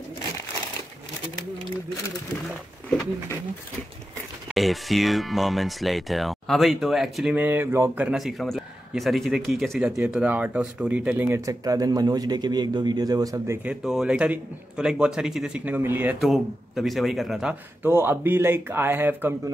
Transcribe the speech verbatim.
A few moments later. हाँ भाई, तो एक्चुअली मैं व्लॉग करना सीख रहा हूँ, मतलब ये सारी चीज़ें की कैसी जाती है, तो the art of story telling etcetera. Then Manoj day के भी एक दो वीडियोस है, वो सब देखे, तो लाइक सारी तो लाइक बहुत सारी चीज़ें सीखने को मिली है, तो तभी से वही कर रहा था। तो अभी like I have come to